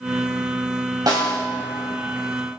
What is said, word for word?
(no speech)